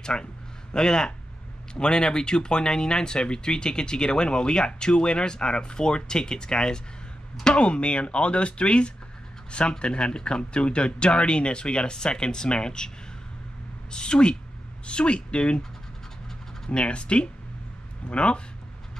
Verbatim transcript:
time. Look at that. One in every two point nine nine, so every three tickets you get a win. Well, we got two winners out of four tickets, guys. Boom, man. All those threes, something had to come through. The dirtiness, we got a second smash. Sweet. Sweet, dude. Nasty. One off.